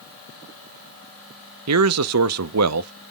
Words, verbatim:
Here is a source of wealth